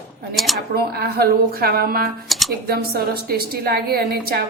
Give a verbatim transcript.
અને આપણો આ હલવો ખાવામાં એકદમ સરસ ટેસ્ટી લાગે અને ચા